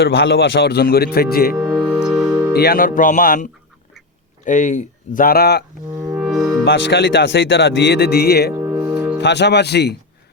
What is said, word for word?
ভালোবাসা অর্জন করি ফেজে ইয়ানোর প্রমাণ এই যারা বাসখালীতে আছে তারা দিয়ে দে দিয়ে পাশাপাশি